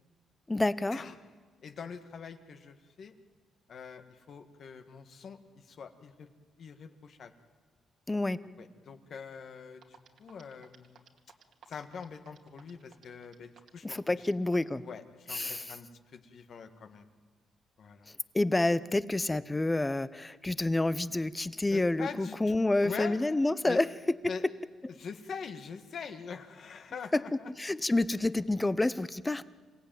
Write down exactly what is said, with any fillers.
D'accord. Et dans le travail que je fais, heu, il faut que mon son, il soit irrép irréprochable. Ouais. Ouais, donc heu, du coup, hem, c'est un peu embêtant pour lui parce que, beh, du coup, je Il faut pas qu'il l'empêche y ait de bruit, quoi. ouais, je l'empêche un petit peu de vivre, heu, quand même. Voilà. Et bah, peut-être que ça peut, heu, lui donner envie de quitter, Heu, heu, le pas du cocon, tout. heu, Ouais, familial, non, ça mais mais j'essaye, j'essaye. Tu mets toutes les techniques en place pour qu'il parte.